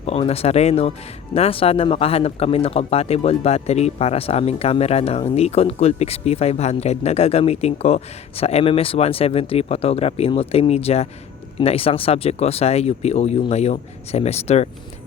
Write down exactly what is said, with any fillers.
Poong Nazareno na sana makahanap kami ng compatible battery para sa aming camera ng Nikon Coolpix P five hundred na gagamitin ko sa M M S one seventy-three Photography in Multimedia na isang subject ko sa U P O U ngayong semester.